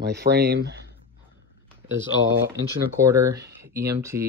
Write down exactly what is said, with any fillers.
My frame is all inch and a quarter E M T.